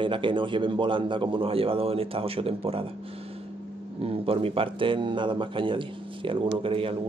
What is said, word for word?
Era que nos lleven volanda como nos ha llevado en estas ocho temporadas. Por mi parte, nada más que añadir. Si alguno queréis algún